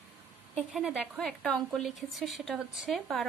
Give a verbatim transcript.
এখানে দেখো একটা অঙ্ক লিখেছে, সেটা হচ্ছে বারো